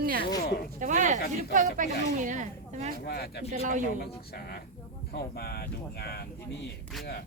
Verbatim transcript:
เนี่ยแต่ว่ายูทูบเบอร์ก็ไปกับลุงนี่นะใช่ไหมแต่เราอยู่ศึกษาเข้ามาดูงานที่นี่เพื่อ